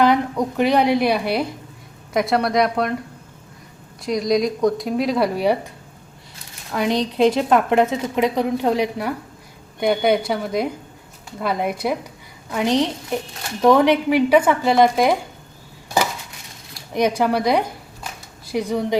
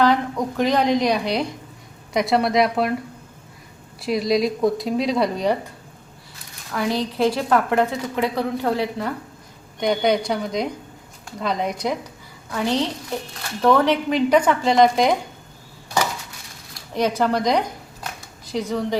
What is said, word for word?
छान उकळी आलेली आहे, त्याच्यामध्ये आपण चिरलेली कोथिंबीर घालूयात आणि हे जे पापडाचे तुकडे करून ठेवलेत ना ते आता याच्यामध्ये घालायचेत आणि दोन एक मिनटंच आपल्याला ते याच्यामध्ये शिजवून द्यायचे।